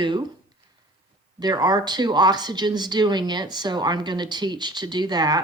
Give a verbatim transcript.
do. There are two oxygens doing it, so I'm going to teach to do that.